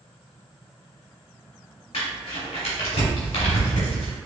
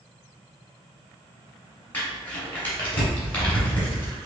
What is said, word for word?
(no speech)